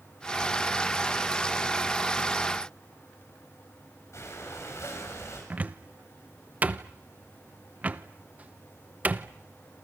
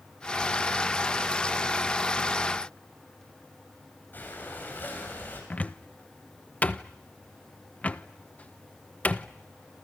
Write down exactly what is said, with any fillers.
(no speech)